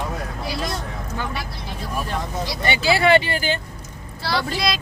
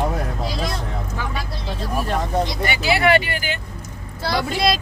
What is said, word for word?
cake खा रही हुई थी